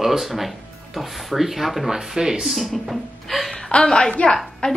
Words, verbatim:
close and I'm like, what the freak happened to my face? um, I, yeah, I